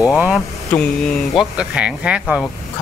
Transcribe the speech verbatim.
của Trung Quốc, các hãng khác thôi.